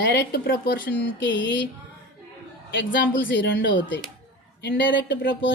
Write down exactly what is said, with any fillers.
Direct ప్రపోర్షన్కి examples ఈ రెండు అవుతాయి. Indirect proportion